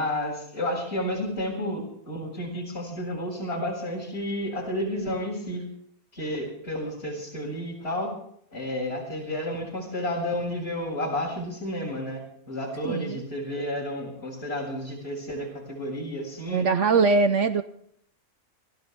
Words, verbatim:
Mas eu acho que ao mesmo tempo o Twin Peaks conseguiu revolucionar bastante a televisão em si, que pelos textos que eu li e tal, é, a T V era muito considerada um nível abaixo do cinema, né? Os atores de Sim. T V eram considerados de terceira categoria, assim. Era ralé, né? Do